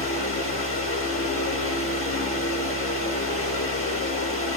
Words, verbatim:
(no speech)